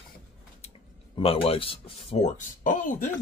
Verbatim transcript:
my wife's forks. Oh, there's